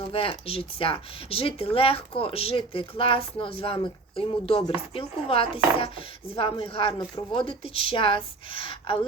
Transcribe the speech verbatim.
нове життя. Жити легко, жити класно, з вами йому добре спілкуватися, з вами гарно проводити час. Але